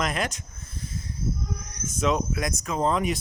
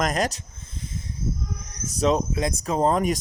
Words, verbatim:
my head. So let's go on. You